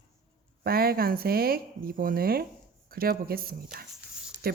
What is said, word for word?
빨간색 리본을 그려보겠습니다.